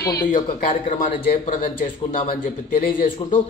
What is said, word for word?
ఈ యొక్క కార్యక్రమాన్ని జయప్రదం చేసుకుందామని చెప్పి తెలియజేసుకుంటూ